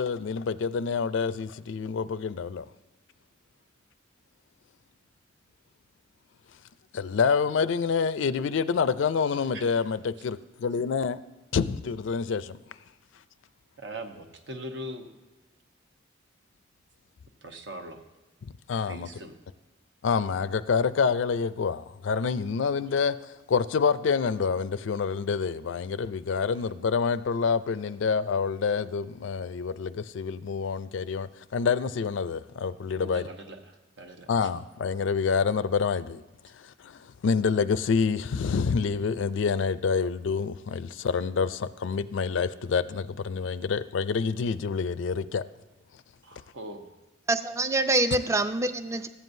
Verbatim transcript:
എന്തെങ്കിലും പറ്റിയാൽ തന്നെ അവിടെ സി സി ടി വിയും കുഴപ്പമൊക്കെ ഉണ്ടാവല്ലോ. എല്ലാവന്മാരും ഇങ്ങനെ എരിപിരിയായിട്ട് നടക്കാന്ന് തോന്നണു മറ്റേ മറ്റേ കിർക്കളിനെ തീർത്തതിന് ശേഷം. മൊത്തത്തിലൊരു പ്രശ്നമാണല്ലോ. ആ ആ മേഘക്കാരൊക്കെ ആകെ ഇളകിയേക്കുവാ. കാരണം ഇന്ന് അതിൻ്റെ കുറച്ച് പാർട്ടി ഞാൻ കണ്ടു അവൻ്റെ ഫ്യൂണറലിൻ്റെത്. ഭയങ്കര വികാര നിർഭരമായിട്ടുള്ള ആ പെണ്ണിൻ്റെ അവളുടെ ഇത് ഇവരിലേക്ക് civil move on carry on കണ്ടായിരുന്ന Zion അത് പുള്ളിയുടെ ഭാര്യ. ആ ഭയങ്കര വികാര നിർഭരമായി പോയി. നിൻ്റെ ലെഗസി ലീവ് ചെയ്യാനായിട്ട് I will do I will surrender commit my life to that എന്നൊക്കെ പറഞ്ഞ് ഭയങ്കര ഭയങ്കര കിച്ച് കിച്ച് വിളി കയറി എറിക്കാം. ചേട്ടാ ഇത് ട്രംപ്